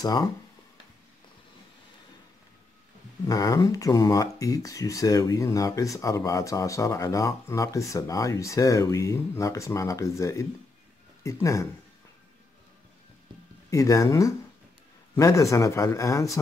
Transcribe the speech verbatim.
خمسة. نعم. ثم إكس يساوي ناقص أربعة عشر على ناقص سبعة يساوي ناقص مع ناقص زائد اثنان. إذن ماذا سنفعل الآن؟